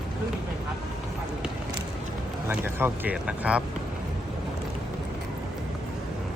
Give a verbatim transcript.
กำลังจะเข้าเกตนะครับ